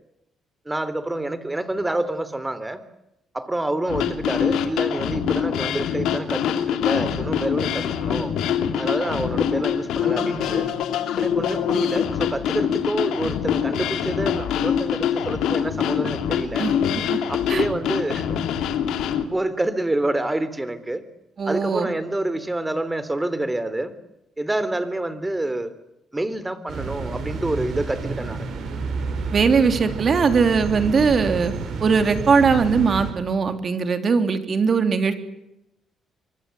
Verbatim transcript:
நான் அதுக்கப்புறம் எனக்கு எனக்கு வந்து வேற ஒருத்தவங்க சொன்னாங்க. அப்புறம் அவரும் ஒத்துக்கிட்டாரு. இல்ல நீ வந்து இப்ப தானே வந்திருக்க, இப்ப தானே கத்துக்கிட்டு இருக்க, இன்னும் மேலும் கத்துக்கணும். அதனால நான் உன்னோட பேர்லாம் யூஸ் பண்ணல அப்படின்ட்டு. எனக்கு ஒண்ணுமே புரியல. ஸோ கத்துக்கிறதுக்கும் ஒருத்தர் கண்டுபிடிச்சதை இன்னொருத்தங்க கற்றுக் சொல்றதுக்கும் என்ன சம்மந்தம் எனக்கு தெரியல. அப்படியே வந்து ஒரு கருத்து வேறுபாடு ஆயிடுச்சு எனக்கு. அதுக்கப்புறம் நான் ஓ! எந்த ஒரு விஷயம் வந்தாலுமே சொல்றது கிடையாது. எதா இருந்தாலுமே வந்து மெயில் தான் பண்ணணும் அப்படின்ட்டு ஒரு இத கத்துக்கிட்டேன் நானு. வேலை விஷயத்துல அது வந்து ஒரு ரெக்கார்டா வந்து மாத்தணும் அப்படிங்கிறது உங்களுக்கு இந்த ஒரு நிகழ்ச்சி